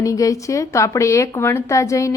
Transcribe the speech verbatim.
બની ગઈ છે। તો આપણે એક વણતા જઈને